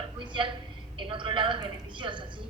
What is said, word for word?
perjudicial, en otro lado es beneficiosa, ¿sí?